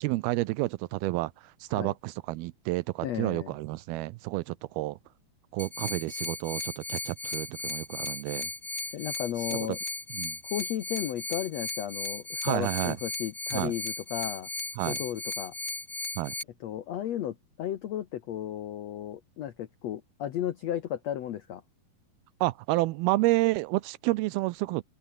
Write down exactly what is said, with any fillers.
気分変えたいときは、ちょっと例えば、スターはい。バックスとかに行ってとかっていうのはよくありええますね。そこでちょっとこう、こうカフェで仕事をちょっとキャッチアップするときもよくあるんで、でなんかあそういったこと、の、うん。コーヒーチェーンもいっぱいあるじゃないですか。あの、スターバックスはいはいはい。もそうだし、タはい。リーズとか、ドはい。トールとか。はい。えっと、ああいうの、ああいうところってこう、なんですか、結構味の違いとかってあるもんですか？あ、あの、豆、私基本的にその、それこそ